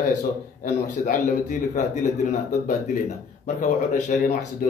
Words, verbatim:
eso en wax sidaan la wadiili kara dil dilna dad baa dilayna marka wuxuu sheegay in wax